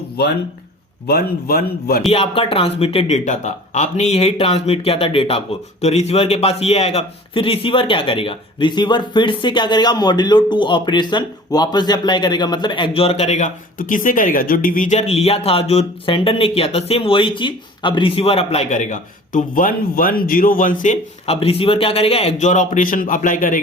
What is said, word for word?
One one one one, ये आपका transmitted data था, आपने यही ट्रांसमिट किया था डेटा को, तो रिसीवर के पास ये आएगा। फिर रिसीवर क्या करेगा, रिसीवर फिर से क्या करेगा, मॉड्यूलो टू ऑपरेशन वापस से अप्लाई करेगा, मतलब एक्सओर करेगा। तो किसे करेगा, जो डिवीजर लिया था, जो सेंडर ने किया था, सेम वही चीज अब रिसीवर अप्लाई करेगा। तो वन वन जीरो वन से अब रिसीवर क्या करेगा, एक्सओर ऑपरेशन अप्लाई करेगा।